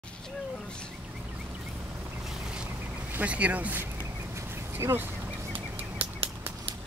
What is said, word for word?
Where's Skittles? Skittles.